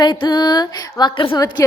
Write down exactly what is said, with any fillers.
तू वाकरसोबत खेळ